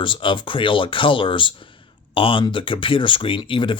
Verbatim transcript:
of Crayola colors on the computer screen, even if